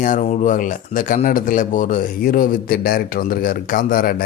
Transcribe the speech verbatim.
யாரும் உருவாகலை. இந்த கன்னடத்தில் இப்போ ஒரு ஹீரோ வித் டைரக்டர் வந்திருக்காரு, காந்தாரா